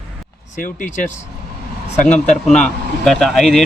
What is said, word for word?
save teachers సంఘం తరపున గత ఐదు